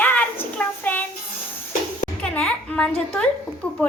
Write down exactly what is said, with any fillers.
அரைச்சிக்கலாம் ஃப்ரெண்ட்ஸ். மஞ்சத்தூள், உப்பு போட்டு